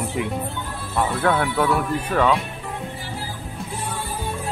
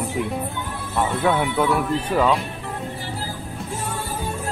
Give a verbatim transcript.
好像很多东西吃哦。